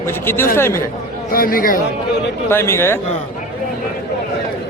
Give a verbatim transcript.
म्हणजे किती दिवस टायमिंग आहे? टायमिंग आहे टायमिंग आहे